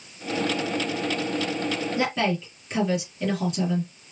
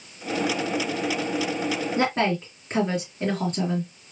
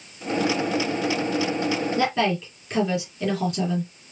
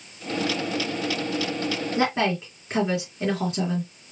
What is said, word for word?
Net bake covered in a hot oven.